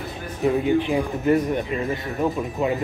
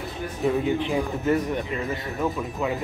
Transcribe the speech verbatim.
Did we get a chance to visit up here? This is open quite a bit.